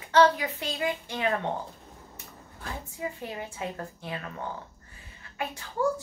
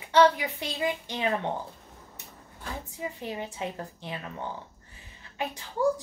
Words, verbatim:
of your favorite animal. What's your favorite type of animal? I told